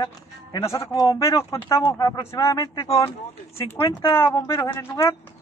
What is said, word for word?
Nosotros como bomberos contamos aproximadamente con cincuenta bomberos en el lugar.